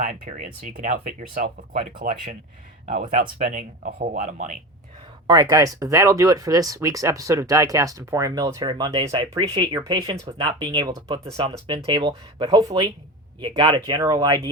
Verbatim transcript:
time period, so you can outfit yourself with quite a collection uh, without spending a whole lot of money. Alright guys, that'll do it for this week's episode of Diecast Emporium Military Mondays. I appreciate your patience with not being able to put this on the spin table, but hopefully you got a general idea